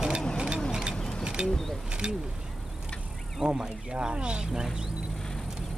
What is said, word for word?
Dude, that's huge. Oh, oh my gosh, yeah. Nice.